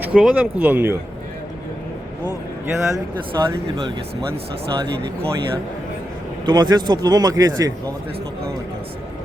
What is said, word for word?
Çukurova da mı kullanılıyor? Bu genellikle Salihli bölgesi, Manisa, Salihli, Konya. Domates toplama makinesi. Evet, domates toplama makinesi.